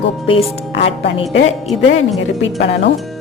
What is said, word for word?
Paste add பண்ணிவிட்டு இதை நீங்கள் ரிப்பீட் பண்ணணும்.